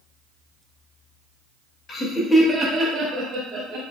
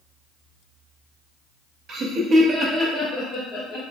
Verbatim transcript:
(no speech)